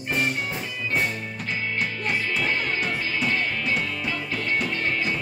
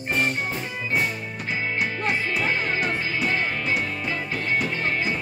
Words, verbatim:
(no speech)